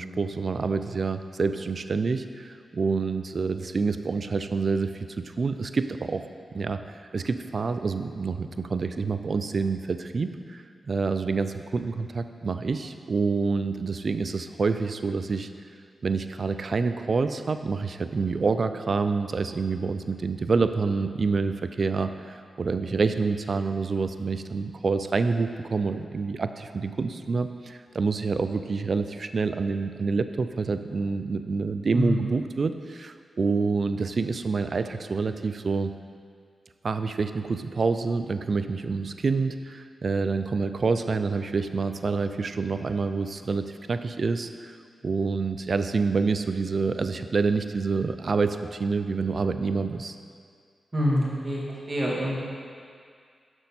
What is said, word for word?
Spruch, so man arbeitet ja selbst und ständig und äh, deswegen ist bei uns halt schon sehr, sehr viel zu tun. Es gibt aber auch, ja, es gibt Phasen, also noch mit dem Kontext, ich mache bei uns den Vertrieb, äh, also den ganzen Kundenkontakt mache ich und deswegen ist es häufig so, dass ich, wenn ich gerade keine Calls habe, mache ich halt irgendwie Orga-Kram, sei es irgendwie bei uns mit den Developern, E-Mail-Verkehr oder irgendwelche Rechnungen zahlen oder sowas. Und wenn ich dann Calls reingebucht bekomme und irgendwie aktiv mit den Kunden zu tun habe, dann muss ich halt auch wirklich relativ schnell an den, an den Laptop, falls halt ein, eine Demo gebucht wird. Und deswegen ist so mein Alltag so relativ so, ah, habe ich vielleicht eine kurze Pause, dann kümmere ich mich ums Kind, äh, dann kommen halt Calls rein, dann habe ich vielleicht mal zwei, drei, vier Stunden auf einmal, wo es relativ knackig ist. Und ja, deswegen bei mir ist so diese, also ich habe leider nicht diese Arbeitsroutine, wie wenn du Arbeitnehmer bist. Mhm, okay, verstehe. Und